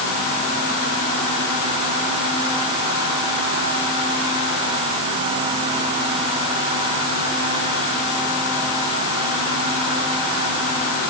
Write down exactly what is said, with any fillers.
(no speech)